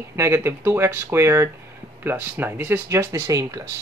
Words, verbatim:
negative two x squared plus nine. This is just the same class.